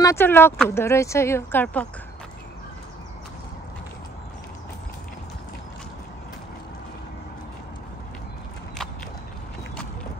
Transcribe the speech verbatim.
मा चाहिँ लक हुँदो रहेछ यो कार पार्क।